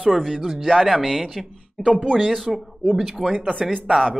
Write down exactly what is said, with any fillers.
absorvidos diariamente. Então, por isso, o Bitcoin está sendo estável.